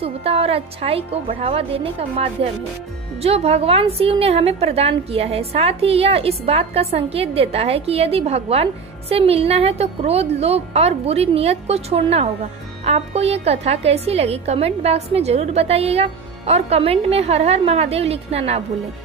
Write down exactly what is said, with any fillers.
शुभता और अच्छाई को बढ़ावा देने का माध्यम है जो भगवान शिव ने हमें प्रदान किया है। साथ ही यह इस बात का संकेत देता है कि यदि भगवान से मिलना है तो क्रोध, लोभ और बुरी नियत को छोड़ना होगा। आपको ये कथा कैसी लगी कमेंट बॉक्स में जरूर बताइएगा और कमेंट में हर हर महादेव लिखना ना भूलें।